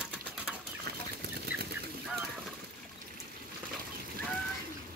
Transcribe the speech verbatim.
(no speech)